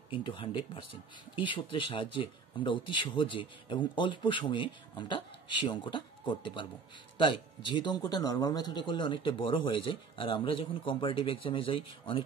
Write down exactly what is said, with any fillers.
Into hundred percent. এই সূত্রের সাহায্যে আমরা অতি সহজে এবং অল্প সময়ে আমরা সেই অঙ্কটা করতে পারবো। তাই যেহেতু অঙ্কটা নর্মাল মেথডে করলে অনেকটা বড় হয়ে যায়, আর আমরা যখন কম্পারেটিভ এক্সামে যাই অনেক